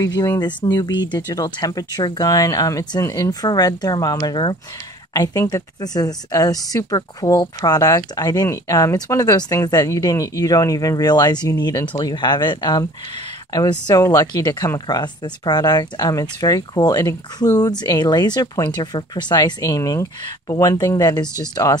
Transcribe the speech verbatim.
Reviewing this Newbie digital temperature gun. Um, it's an infrared thermometer. I think that this is a super cool product. I didn't. Um, it's one of those things that you didn't. You don't even realize you need until you have it. Um, I was so lucky to come across this product. Um, it's very cool. It includes a laser pointer for precise aiming. But one thing that is just awesome